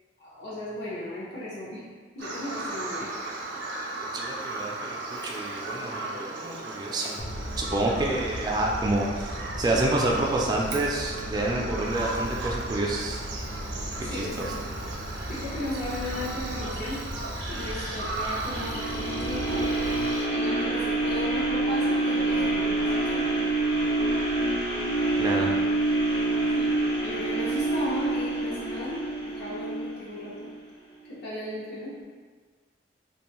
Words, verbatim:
O sea, es bueno, ¿no? Me parece muy, me parece muy bueno. Yo la primera película que vi, bueno, me pareció como curiosa. Supongo que, ah, como se hacen pasar por bastantes, deben ocurrirle bastante cosas curiosas y Sí, chistosas. y porque no sabe nada de programación y les toca como que mientras todo el mundo pasa, ellos hacen otra cosa diferente. Claro. Sí, y en eso estaba y no hace nada, acaba de dormir, tiene un rato. ¿Qué tal el entreno?